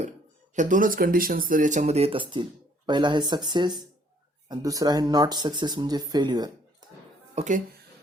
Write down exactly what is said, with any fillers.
ह्या दोनच कंडिशन्स जर याच्यामध्ये येत असतील, पहिला आहे सक्सेस आणि दुसरा आहे नॉट सक्सेस म्हणजे फेल्युअर. ओके,